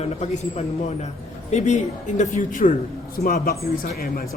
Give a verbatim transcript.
Napag-isipan mo na maybe in the future, sumabak yung isang Eman.